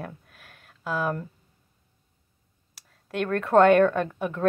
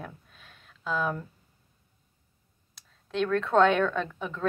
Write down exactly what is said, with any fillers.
him. Um, they require a, a great